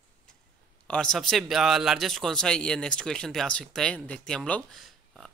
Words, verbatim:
और सबसे लार्जेस्ट कौन सा, ये नेक्स्ट क्वेश्चन पे आ सकता है, देखते हैं हम लोग।